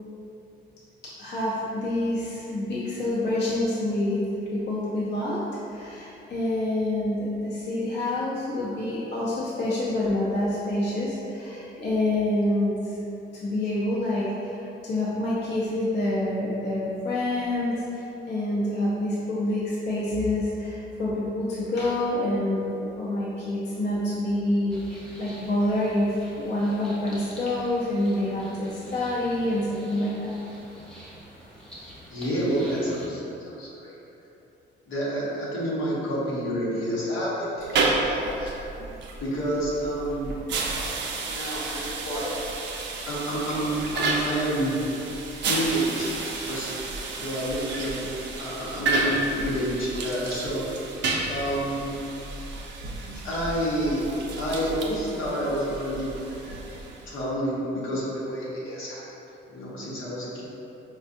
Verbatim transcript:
have these big celebrations with people we loved, and the city house would be also spacious but not that spacious, and to be able like to have my kids with their with their friends, and to have these public spaces for people to go, and for my kids not to be like bothered if one of my friends goes and they have to study and something like that. Yeah, well, that sounds that sounds great. That I, I think I might copy your ideas a bit because um, I'm I'm I'm, I'm an curious person. Well, yeah, I, I'm I'm curious. Uh, so um, I I always thought I was gonna be traveling because of the way it has happened. You know, since I was a kid.